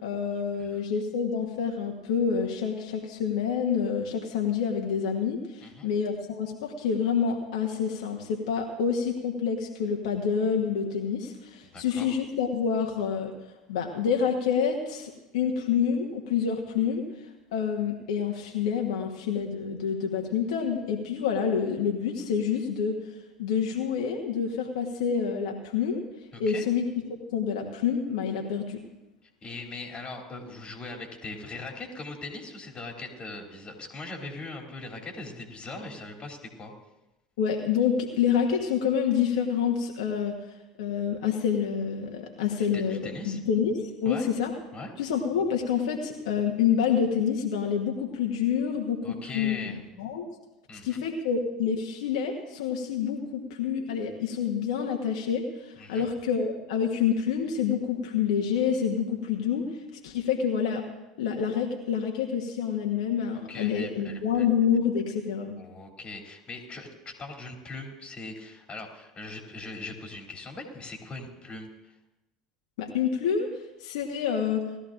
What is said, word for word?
Heu, j'essaie d'en faire un peu, heu, chaque chaque semaine, heu, chaque samedi avec des amis, Mmh. mais heu, c'est un sport qui est vraiment assez simple. C'est pas aussi complexe que le paddle ou le tennis. Suffit D'accord. juste d'avoir, heu, bah, des raquettes, une plume ou plusieurs plumes, hem et un filet, ben, un filet de de de badminton et puis voilà, le le but, c'est juste de de jouer, de faire passer, heu, la plume et OK. celui qui fait tomber la plume, bah, il a perdu. Et mais alors, heu, vous jouez avec des vraies raquettes comme au tennis ou c'est des raquettes, heu, bizarres? Parce que moi j'avais vu un peu les raquettes, elles étaient bizarres et je savais pas c'était quoi. Ouais, donc les raquettes sont quand même différentes, heu heu, à celles, heu, à Du celles, te du heu, du tennis? tennis. Oui, Ouais, c'est ça. ouais. Tout simplement parce qu'en fait, heu, une balle de tennis, ben, elle est beaucoup plus dure, beaucoup plus OK. grande, ce qui Mmh. fait que les filets sont aussi beaucoup plus allez, ils sont bien attachés, alors Mmh. qu'avec une plume, c'est beaucoup plus léger, c'est beaucoup plus doux, ce qui fait que voilà, la la raque la raquette aussi en elle-même, hein, OK, elle est elle elle est elle moins elle lourde et cetera. OK. Mais tu tu parles d'une plume, c'est alors, heu, je je je vais poser une question bête, mais c'est quoi une plume? Bah, une plume, c'est, heu